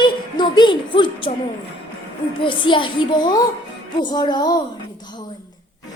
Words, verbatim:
নবীন সূৰ্যময় উপচি আহিব পোহৰৰ ধন।